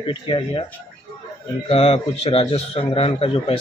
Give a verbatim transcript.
Fit किया गया। इनका कुछ राजस्व संग्रहण का जो पैसा